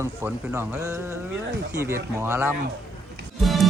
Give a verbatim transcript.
ฝนพี่น้องเอ้ยชีวิตหมอลำ